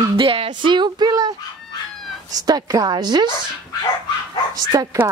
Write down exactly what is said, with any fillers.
Gde si upila? Šta kažeš? Šta kažeš?